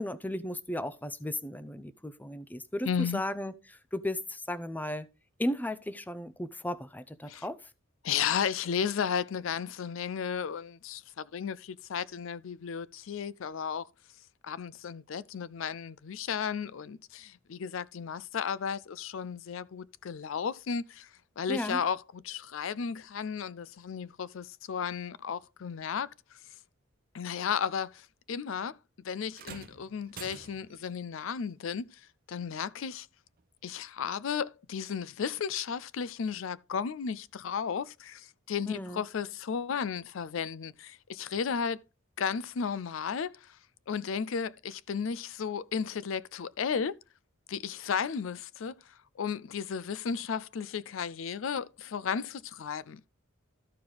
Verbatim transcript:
Natürlich musst du ja auch was wissen, wenn du in die Prüfungen gehst. Würdest du Mhm. sagen, du bist, sagen wir mal, inhaltlich schon gut vorbereitet da drauf? Ja, ich lese halt 'ne ganze Menge und verbringe viel Zeit in der Bibliothek, aber auch abends im Bett mit meinen Büchern. Und wie gesagt, die Masterarbeit ist schon sehr gut gelaufen, weil ich Ja. ja auch gut schreiben kann und das haben die Professoren auch gemerkt. Na ja, aber immer, wenn ich in irgendwelchen Seminaren bin, dann merke ich, ich habe diesen wissenschaftlichen Jargon nicht drauf, den die Mhm. Professoren verwenden. Ich rede halt ganz normal und denke, ich bin nicht so intellektuell, wie ich sein müsste, um diese wissenschaftliche Karriere voranzutreiben.